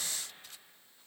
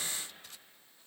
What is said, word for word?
(no speech)